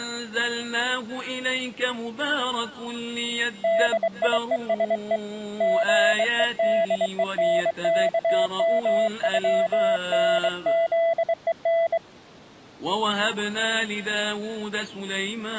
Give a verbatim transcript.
أنزلناه إليك مبارك ليدبروا آياته وليتذكر أولو الألباب ووهبنا لداود سليمان